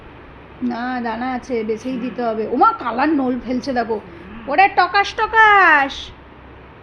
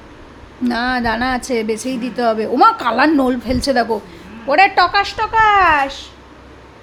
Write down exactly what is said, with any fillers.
না দানা আছে, বেছেই দিতে হবে। ওমা কালার নোল ফেলছে দেখো, ওরে টকাস টকাস।